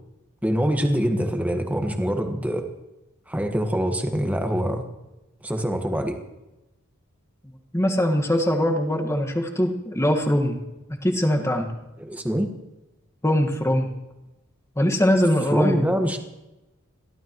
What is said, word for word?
لان هو بيشد جدا، خلي بالك هو مش مجرد حاجه كده خلاص يعني، لا هو مسلسل مطلوب عليه. في مثلا مسلسل رعب برضه انا شفته، اللي هو فروم، اكيد سمعت عنه. اسمه ايه؟ فروم فروم، ولسه نازل من فروم؟ قريب. ده مش